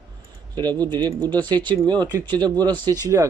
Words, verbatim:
Şöyle bu dili. Bu da seçilmiyor ama Türkçe'de burası seçiliyor